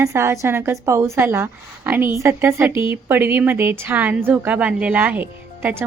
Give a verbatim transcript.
असा अचानकच पाऊस आला आणि सत्यासाठी पडवीमध्ये छान झोका बांधलेला आहे. त्याच्या